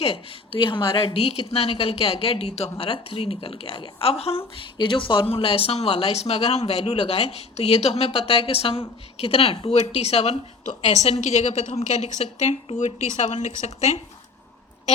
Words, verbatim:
ठीक है, तो ये हमारा डी कितना निकल के आ गया, डी तो हमारा थ्री निकल के आ गया। अब हम ये जो फॉर्मूला है सम वाला, इसमें अगर हम वैल्यू लगाएं तो ये तो हमें पता है कि सम कितना टू एट्टी सेवन, तो एस एन की जगह पे तो हम क्या लिख सकते हैं, टू एट्टी सेवन लिख सकते हैं।